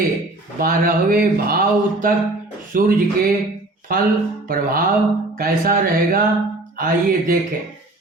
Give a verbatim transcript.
बारहवें भाव तक सूर्य के फल प्रभाव कैसा रहेगा, आइए देखें।